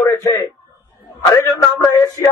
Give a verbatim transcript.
করেছে। আর এই জন্য আমরা এশিয়া